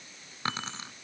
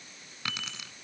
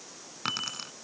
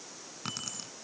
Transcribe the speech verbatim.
(no speech)